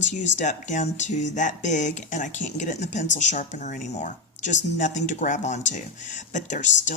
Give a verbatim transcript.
used up down to that big, and I can't get it in the pencil sharpener anymore. Just nothing to grab onto. But there's still